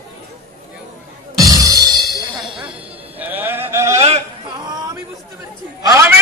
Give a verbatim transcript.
আমি বুঝতে পেরেছি। আমি